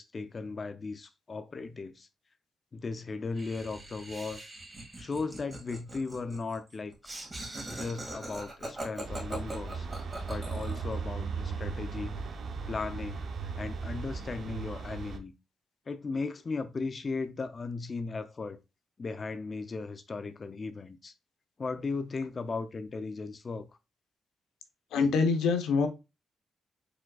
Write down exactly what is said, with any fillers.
taken by these operatives. This hidden layer of the war shows that victory were not like just about strength or numbers, but also about strategy, planning, and understanding your enemy. It makes me appreciate the unseen effort behind major historical events. What do you think about intelligence work? Intelligence work